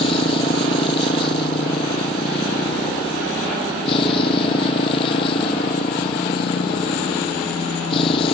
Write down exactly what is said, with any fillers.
(no speech)